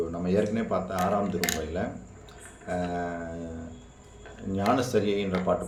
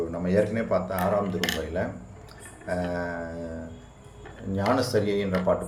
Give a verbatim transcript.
நம்ம ஏற்கனவே பார்த்த ஆறாம் திருமுறையில் ஞானசரியை என்ற பாட்டு